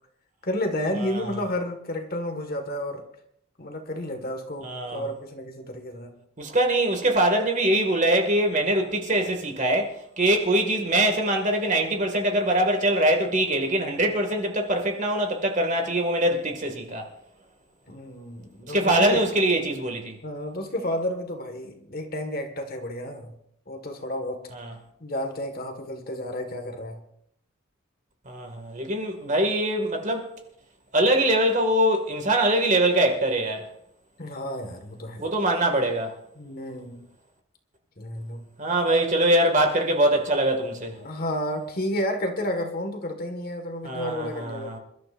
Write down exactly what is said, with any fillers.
कर लेता है यार ये भी, मतलब हाँ हर कैरेक्टर में घुस जाता है और मतलब कर ही लेता है उसको कवर हाँ। अप किसी ना किसी तरीके से। उसका नहीं, उसके फादर ने भी यही बोला है कि मैंने ऋतिक से ऐसे सीखा है कि कोई चीज, मैं ऐसे मानता था कि नाइन्टी परसेंट अगर बराबर चल रहा है तो ठीक है, लेकिन हंड्रेड परसेंट जब तक परफेक्ट ना हो ना तब तक करना चाहिए, वो मैंने ऋतिक से सीखा। हम्म, तो उसके फिर फादर उसके, ने उसके लिए ये चीज बोली थी। हाँ, तो उसके फादर भी तो भाई एक टाइम के एक्टर थे बढ़िया। वो तो थोड़ा बहुत हाँ जानते हैं कहाँ पे गलते जा रहा है क्या कर रहा है। हाँ हाँ, लेकिन भाई ये मतलब अलग ही लेवल का वो इंसान, अलग ही लेवल का एक्टर है यार। हाँ यार वो तो है। वो तो मानना पड़ेगा। हम्म, चलो। हाँ भाई चलो यार, बात करके बहुत अच्छा लगा तुमसे। हाँ ठीक है यार, करते रहा कर, फोन तो करते ही नहीं है तो कभी हाँ इग्नोर हाँ वगैरह करता हाँ था। हाँ।